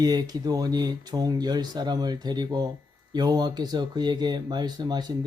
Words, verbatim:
이에 기드온이 종 열 사람을 데리고 여호와께서 그에게 말씀하신